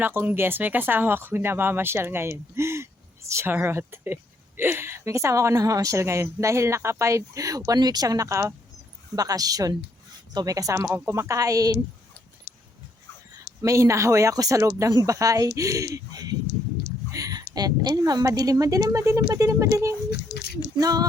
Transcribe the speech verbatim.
akong guest. May kasama ko na mamasyal ngayon. Charot. May kasama ko na mamasyal ngayon. Dahil naka five, one week siyang naka-bakasyon. So may kasama kong kumakain. May hinahoy ako sa loob ng bahay. Ayan, ayan, madilim, madilim, madilim, madilim, madilim. No.